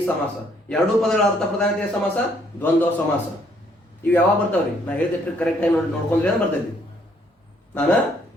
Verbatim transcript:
ಸಮಾಸ. ಎರಡು ಪದಗಳ ಅರ್ಥ ಪ್ರಧಾನತೆಯ ಸಮಾಸ ದ್ವಂದ್ವ ಸಮಾಸ. ಇವು ಯಾವಾಗ ಬರ್ತಾವ್ರಿ? ನಾ ಹೇಳಿದ ಟ್ರಿಕ್ ಕರೆಕ್ಟ್ ಆಗಿ ನೋಡಿ ನೋಡ್ಕೊಂಡ್ರೆ ಬರ್ತೈತಿ. ನಾನು